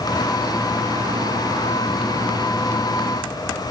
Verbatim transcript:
(no speech)